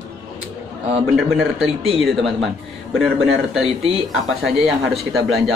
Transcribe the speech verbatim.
bener-bener teliti gitu teman-teman, bener-bener teliti apa saja yang harus kita belanja